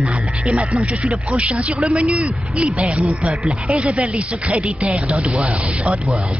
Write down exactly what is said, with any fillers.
Et maintenant, je suis le prochain sur le menu. Libère mon peuple et révèle les secrets des terres d'Oddworld. Oddworld.